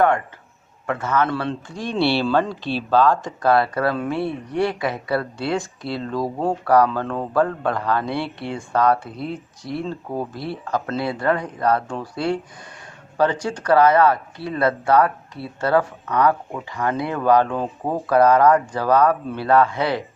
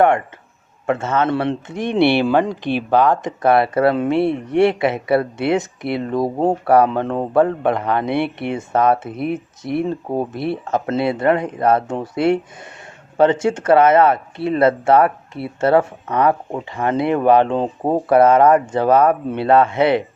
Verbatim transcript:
Start. प्रधानमंत्री ने मन की बात कार्यक्रम में ये कहकर देश के लोगों का मनोबल बढ़ाने के साथ ही चीन को भी अपने दृढ़ इरादों से परिचित कराया कि लद्दाख की तरफ आंख उठाने वालों को करारा जवाब मिला है।